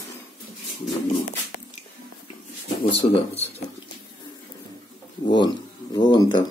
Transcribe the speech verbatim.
不吃的不吃的，我我问他。